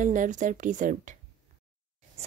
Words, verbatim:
nerves are present.